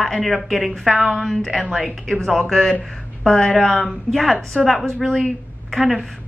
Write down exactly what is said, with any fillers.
I ended up getting found and like it was all good. But um, yeah, so that was really kind of